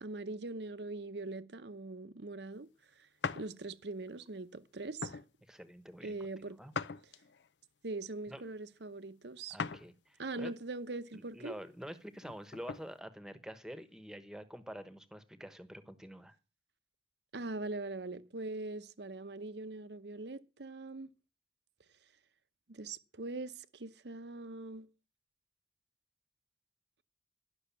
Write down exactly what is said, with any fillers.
amarillo, negro y violeta o morado. Los tres primeros en el top tres. Excelente, muy bien. Eh, por... Sí, son mis no. colores favoritos. Okay. Ah, no, no te tengo que decir por qué. No, no me expliques aún, si lo vas a, a tener que hacer y allí compararemos con la explicación, pero continúa. Ah, vale, vale, vale. Pues, vale, amarillo, negro, violeta. Después, quizá...